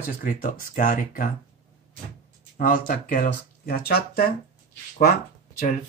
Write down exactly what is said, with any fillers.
c'è scritto scarica. Una volta che lo schiacciate, qua c'è il